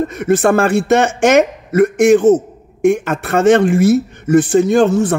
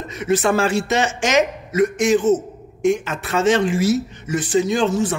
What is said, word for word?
Le Samaritain est le héros et à travers lui, le Seigneur nous